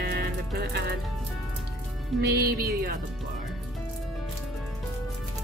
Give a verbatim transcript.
And I'm gonna add maybe the other bar.